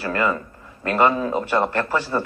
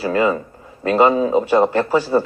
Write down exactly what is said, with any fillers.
주면 민간업자가 백 퍼센트